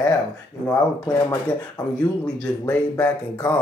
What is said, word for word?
have. You know, I was playing my game. I'm usually just laid back and calm.